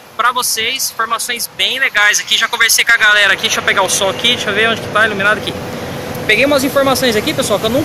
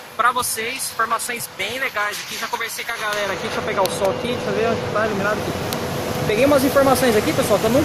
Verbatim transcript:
pra vocês, informações bem legais aqui. Já conversei com a galera aqui, deixa eu pegar o som aqui, deixa eu ver onde que tá iluminado aqui. Peguei umas informações aqui, pessoal, que eu não